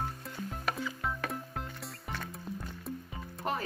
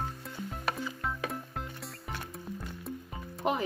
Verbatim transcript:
Poi